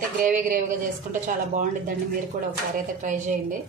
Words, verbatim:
Gravy గ్రేవీగా చేసుకుంటే చాలా బాగుండిద్దండి. మీరు కూడా ఒకసారి అయితే ట్రై చేయండి.